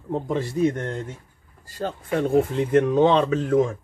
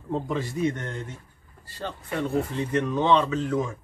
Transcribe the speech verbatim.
مبره جديده هذه شاق فيها الغفل ديال النوار باللوان.